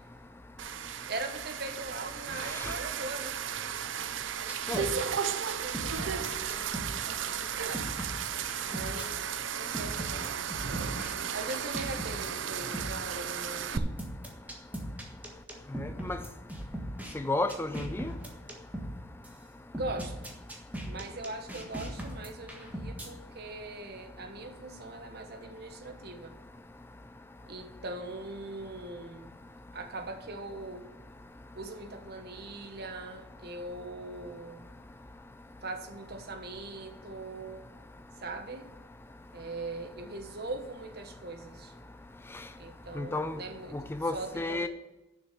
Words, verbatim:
Era pra ter feito lá uma hora toda. Mas você gosta hoje em dia? Gosto, mas eu acho que eu gosto mais hoje em dia porque a minha função ela é mais administrativa. Então, acaba que eu uso muita planilha, eu faço muito orçamento, sabe? É, eu resolvo muitas coisas. Então, então é o que você...